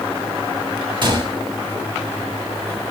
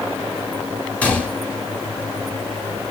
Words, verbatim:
(no speech)